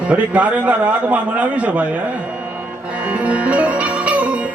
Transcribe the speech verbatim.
ઘડી કારેંગા રાગમાં મનાવી છે ભાઈ.